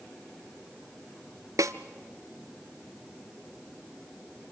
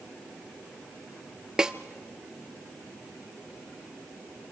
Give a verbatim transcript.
(no speech)